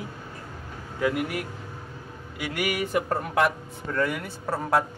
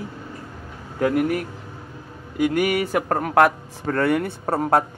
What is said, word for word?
Dan ini ini seperempat, sebenarnya ini seperempat